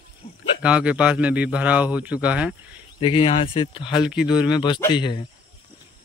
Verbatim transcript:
गांव के पास में भी भराव हो चुका है। देखिए यहाँ से हल्की दूर में बस्ती है।